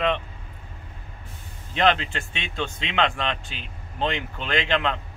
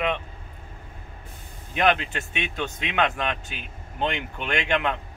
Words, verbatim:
Ja bih čestitao svima, znači mojim kolegama